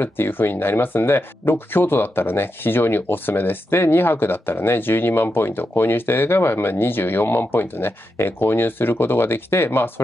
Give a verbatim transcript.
っていう風になりますんで、ろく京都だったらね、非常におすすめです。で、にはくだったらね、じゅうにまんポイント購入していただければ、まあ、にじゅうよんまんポイントね、えー、購入することができて、まあ、それ